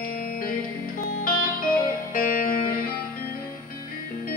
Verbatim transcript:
(no speech)